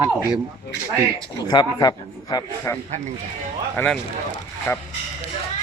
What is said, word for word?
พันเดิมครับครับครับครับพันหนึ่งอันนั้นครับ